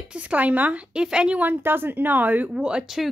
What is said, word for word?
Disclaimer, if anyone doesn't know what a two